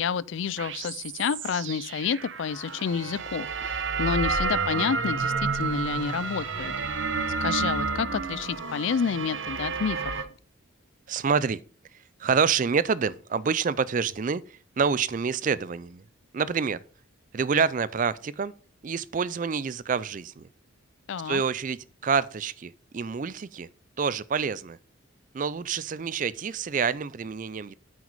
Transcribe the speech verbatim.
Я вот вижу в соцсетях разные советы по изучению языков, но не всегда понятно, действительно ли они работают. Скажи, а вот как отличить полезные методы от мифов? Смотри, хорошие методы обычно подтверждены научными исследованиями. Например, регулярная практика и использование языка в жизни. В свою Так. очередь, карточки и мультики тоже полезны, но лучше совмещать их с реальным применением